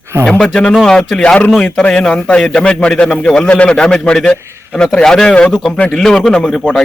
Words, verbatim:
ಎಂಬತ್ತು ಜನನು ಆಕ್ಚುಲಿ ಯಾರು ಈ ತರ ಏನು ಅಂತ ಡ್ಯಾಮೇಜ್ ಮಾಡಿದ್ದಾರೆ, ನಮಗೆ ಹೊಲದಲ್ಲೆಲ್ಲ ಡ್ಯಾಮೇಜ್ ಮಾಡಿದೆ ನನ್ನ ಹತ್ರ ಯಾವುದೇ ಯಾವುದು ಕಂಪ್ಲೇಂಟ್ ಇಲ್ಲಿವರೆಗೂ ನಮಗೆ ರಿಪೋರ್ಟ್ ಆಗಿದೆ.